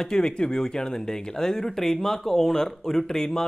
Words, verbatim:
മറ്റൊരു വ്യക്തി ഉപയോഗിക്കുകയാണെന്നുണ്ടെങ്കിൽ, അതായത് ഒരു ട്രേഡ് മാർക്ക് ഓണർ ഒരു ട്രേഡ് മാർക്ക്